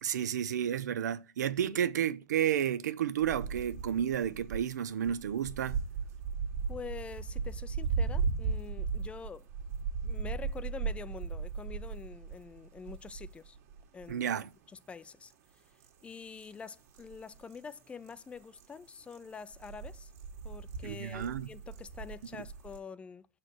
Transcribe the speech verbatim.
Sí, sí, sí, es verdad. ¿Y a ti qué, qué, qué, qué cultura o qué comida de qué país más o menos te gusta? Pues si te soy sincera, mm, yo me he recorrido medio mundo, he comido en, en- en muchos sitios, en Ya, muchos países. Y las, las comidas que más me gustan son las árabes, porque ya. siento que están hechas con